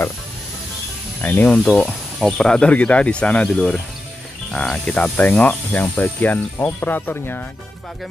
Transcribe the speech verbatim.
Nah, ini untuk operator kita di sana dulur. Nah, kita tengok yang bagian operatornya pakai